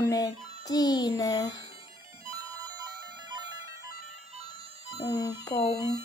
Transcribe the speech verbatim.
Mettine un po' un